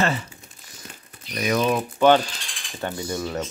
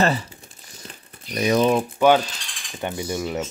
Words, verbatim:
Leopard, kita ambil dulu leopard.